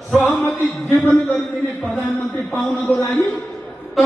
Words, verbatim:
सहमति जे पनि गरिदिने प्रधानमन्त्री पाउनको लागि